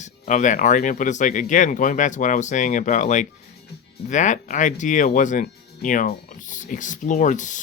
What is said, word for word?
of that argument, but it's like, again, going back to what I was saying about like that idea wasn't, you know, explored